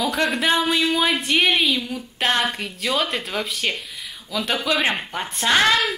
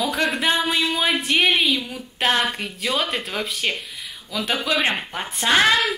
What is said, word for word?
Но когда мы ему одели, ему так идет, это вообще... Он такой прям пацан.